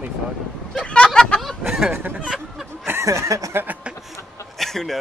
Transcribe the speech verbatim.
Fuck. Who knows?